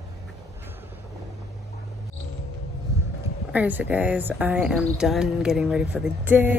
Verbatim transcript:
Alright, so guys, I am done getting ready for the day.